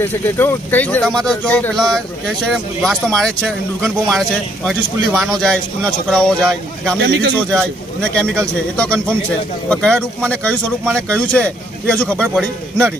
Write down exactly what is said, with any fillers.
જોતામાં તો જો પેલા કે છે વાસ તો મારે જ છે, દુર્ગંધ બહુ મારે છે, અહીંથી સ્કૂલની વાનો જાય, સ્કૂલના છોકરાઓ જાય, ગામની લેડીઝો જાય અને કેમિકલ છે એ તો કન્ફર્મ છે, પણ કયા રૂપમાં ને કયું સ્વરૂપમાં ને કયું છે એ હજુ ખબર પડી નથી.